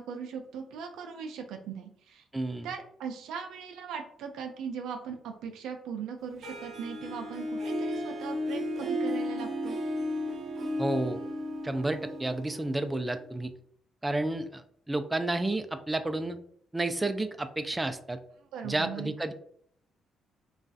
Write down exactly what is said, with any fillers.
करू शकतो किंवा करूही शकत नाही. हं. तर अशा वेळेला वाटतं का, की जेव्हा आपण अपेक्षा पूर्ण करू शकत नाही, तेव्हा आपण कुठेतरी स्वतः प्रेम कमी करायला लागतो? हो, शंभर टक्के अगदी सुंदर बोललात तुम्ही. कारण अ, लोकांनाही आपल्याकडून नैसर्गिक अपेक्षा असतात, ज्या बरोबर, बरोबर. कधी-कधी